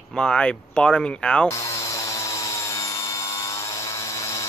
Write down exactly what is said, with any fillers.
my bottoming out.